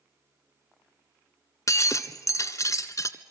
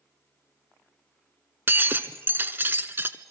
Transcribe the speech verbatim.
(no speech)